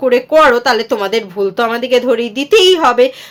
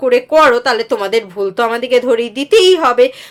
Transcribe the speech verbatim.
করে করো তাহলে তোমাদের ভুল তো আমাদেরকে ধরিয়ে দিতেই হবে।